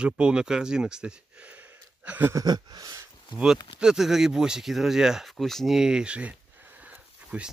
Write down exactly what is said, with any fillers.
Уже полная корзина, кстати. Вот это грибосики, друзья, вкуснейшие.